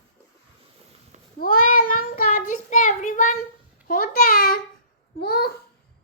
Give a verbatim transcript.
वो है अलंकार जिस पे एवरीवन होता है, वो